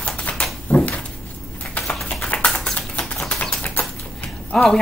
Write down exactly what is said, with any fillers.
Oh, we